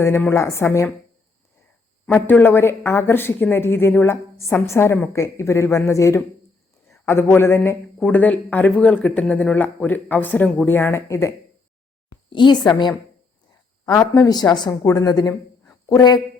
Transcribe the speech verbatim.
ുമുള്ള സമയം. മറ്റുള്ളവരെ ആകർഷിക്കുന്ന രീതിയിലുള്ള സംസാരമൊക്കെ ഇവരിൽ വന്നു ചേരും. അതുപോലെ തന്നെ കൂടുതൽ അറിവുകൾ കിട്ടുന്നതിനുള്ള ഒരു അവസരം കൂടിയാണ് ഇത്. ഈ സമയം ആത്മവിശ്വാസം കൂടുന്നതിനും കുറേ